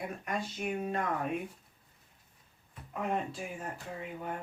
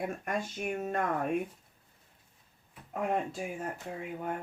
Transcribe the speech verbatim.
And as you know, I don't do that very well.